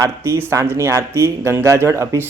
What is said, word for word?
આરતી, સાંજની આરતી, ગંગાજળ અભિષેક